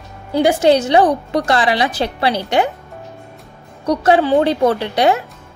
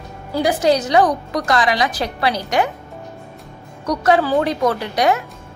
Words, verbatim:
இந்த ஸ்டேஜில் உப்பு காரம்லாம் செக் பண்ணிவிட்டு குக்கர் மூடி போட்டுட்டு